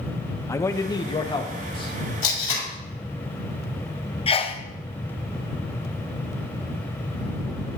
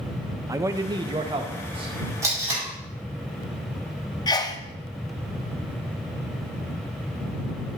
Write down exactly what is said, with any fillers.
I'm going to need your help with this.